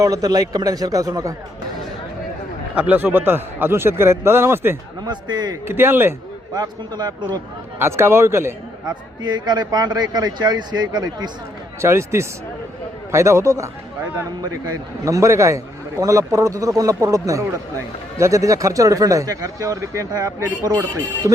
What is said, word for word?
आवडलं तर like comment आणि शेअर करा विसरू नका. आपल्यासोबत अजून शेतकरी आहेत. दादा नमस्ते. नमस्ते. किती आणले? पाच क्विंटल आपलं रोप. आज काय भाव विकले? आज ती एकाला पांढरा एकाला चाळीस हे एकाला तीस. चाळीस तीस फायदा होतो का? फायदा नंबर एक आहे. नंबर एक आहे. कोणाला परवडतो तर कोणाला परवडत नाही. परवडत नाही. ज्याच्या त्याच्या खर्चावर डिपेंड आहे. खर्चावर डिपेंड आहे. आपल्याला परवडत नाही.